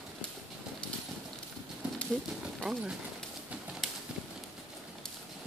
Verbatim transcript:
Đấy này.